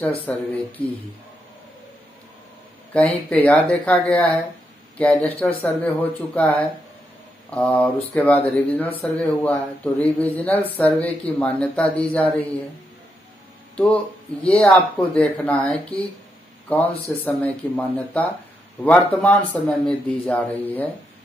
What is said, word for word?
सर्वे की ही। कहीं पे यह देखा गया है कैडेस्ट्रल सर्वे हो चुका है और उसके बाद रिविजनल सर्वे हुआ है, तो रिविजनल सर्वे की मान्यता दी जा रही है। तो ये आपको देखना है कि कौन से समय की मान्यता वर्तमान समय में दी जा रही है।